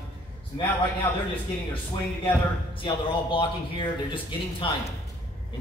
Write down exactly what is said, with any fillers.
So now, right now, they're just getting their swing together. See how they're all blocking here? They're just getting timing.